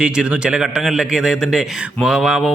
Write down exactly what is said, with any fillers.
നിശ്ചയിച്ചിരുന്നു. ചില ഘട്ടങ്ങളിലൊക്കെ അദ്ദേഹത്തിൻ്റെ മുഖഭാവവും